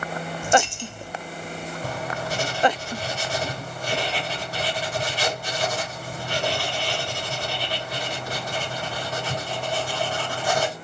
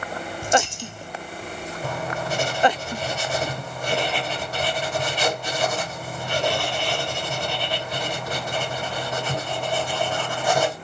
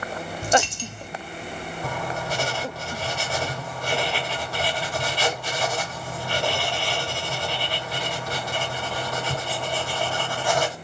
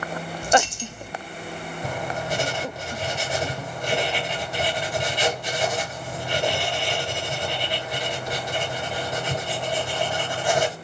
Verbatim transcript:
(no speech)